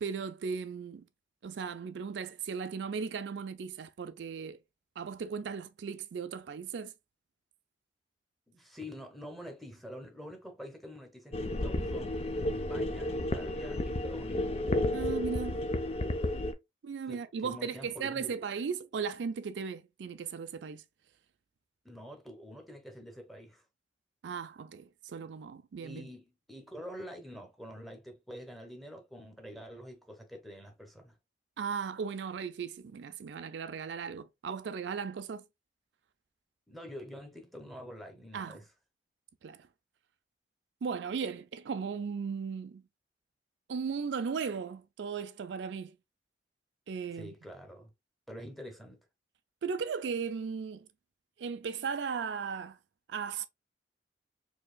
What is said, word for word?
Pero te, o sea, mi pregunta es, si en Latinoamérica no monetiza, ¿es porque a vos te cuentan los clics de otros países? Sí, no, no monetiza. Lo- Los únicos países que monetizan TikTok son España, Italia y Estados Unidos. Ah, mira, mira, Que, mira. ¿Y que vos tenés que monetizan por ser de ese views. país o la gente que te ve tiene que ser de ese país? No, tú, uno tiene que ser de ese país. Ah, ok, solo como, bien, bien. Y, y con los likes, no. Con los likes te puedes ganar dinero con regalos y cosas que te den las personas. Ah, uy, no, re difícil. Mira, si me van a querer regalar algo. ¿A vos te regalan cosas? No, yo, yo en TikTok no hago like ni nada de Ah, eso. claro. Bueno, bien, es como un, un mundo nuevo todo esto para mí. Eh, Sí, claro. Pero es interesante. pero creo que mm, empezar a, a